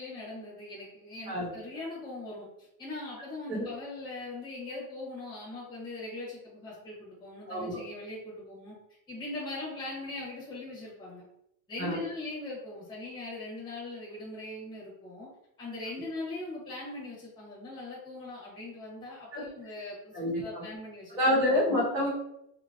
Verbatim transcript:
நடந்தது. எனக்கு எனக்கு அது. சரியான கோவம் வரும். ஏன்னா, அப்பதான் வந்து பகல்ல வந்து எங்கேயாவது போகணும். அம்மாவுக்கு வந்து ரெகுலர் செக்கப் ஹாஸ்பிட்டல் கூட்டு போகணும். ஆமா. தங்கச்சிக்கு வெளிய கூட்டு போகணும். இப்படின்ற மாரிலாம் பிளான் பண்ணி அவகிட்ட சொல்லி வச்சிருப்பாங்க. ரெண்டு ஆ. நாள் லீவ் இருக்கும். சனி, ஞாயிறு ரெண்டு நாள் விடுமுறைன்னு இருக்கும். அந்த ரெண்டு நாள்லயும் இவங்க பிளான் பண்ணி வச்சிருப்பாங்க. ஒரு நாள் நல்லா தூங்கலாம் அப்படின்ட்டு வந்தா, அப்போ இவங்க புதுசு புதுசா கண்டிப்பா. பிளான் பண்ணி வச்சிருப்பாங்க. அதாவது மத்தவங்க